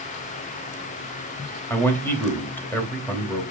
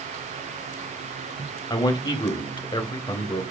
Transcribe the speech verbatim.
I went eagerly to every Honeyborough